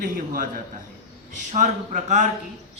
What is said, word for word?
नहीं हुआ जाता है। सर्व प्रकार की